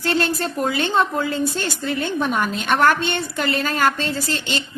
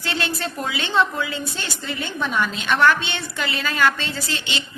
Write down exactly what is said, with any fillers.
स्त्रीलिंग से पुल्लिंग और पुल्लिंग से स्त्रीलिंग बनाने। अब आप ये कर लेना यहाँ पे, जैसे एक